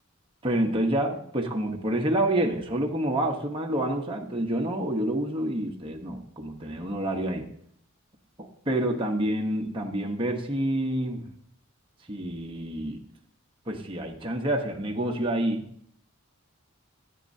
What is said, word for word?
Pero entonces ya, pues como que por ese lado viene, solo como, va, ustedes más lo van a usar, entonces yo no, o yo lo uso y ustedes no, como tener un horario ahí. Pero también, también ver si, si, pues si hay chance de hacer negocio ahí,